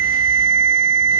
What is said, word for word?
(no speech)